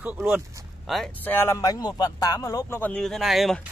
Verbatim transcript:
khự luôn. Đấy, xe lăn bánh một vạn tám mà lốp nó còn như thế này mà.